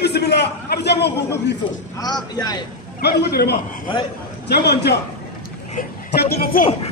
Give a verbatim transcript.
Bismillah, I'm just going to go before. Ah, yeah. How do you do it, man? Right? Jamanta. Chapter four.